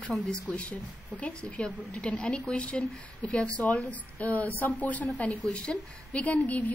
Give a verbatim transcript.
from this question. Okay, so if you have written any question, if you have solved uh, some portion of any question, we can give you